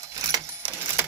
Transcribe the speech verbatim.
(no speech)